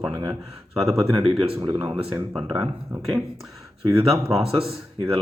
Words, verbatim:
பண்ணுங்கள். ஸோ அதை பற்றின டீட்டெயில்ஸ் உங்களுக்கு நான் வந்து சென்ட் பண்ணுறேன். ஓகே, ஸோ இதுதான் ப்ராசஸ். இதெல்லாம்